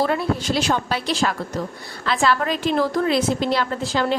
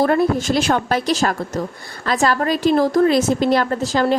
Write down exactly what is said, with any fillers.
পৌরাণিক হেসেলে সবাইকে স্বাগত। আজ আবারও একটি নতুন রেসিপি নিয়ে আপনাদের সামনে